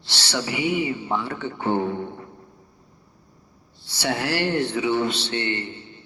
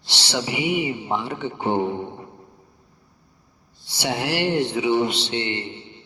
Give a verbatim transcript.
सभी मार्ग को सहज रूप से